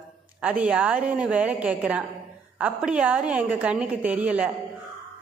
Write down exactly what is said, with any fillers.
அது யாருன்னு வேற கேட்குறான். அப்படி யாரும் எங்கள் கண்ணுக்கு தெரியலை.